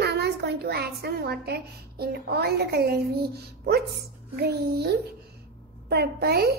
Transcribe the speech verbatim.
Mama is going to add some water in all the colors. We put green, purple,